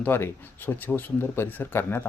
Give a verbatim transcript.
द्वारे स्वच्छ व सुंदर परिसर करण्यात